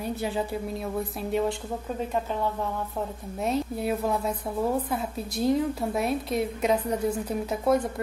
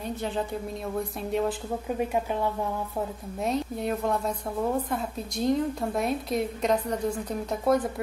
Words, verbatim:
Já já terminei, eu vou estender, eu acho que eu vou aproveitar pra lavar lá fora também. E aí eu vou lavar essa louça rapidinho também, porque graças a Deus não tem muita coisa,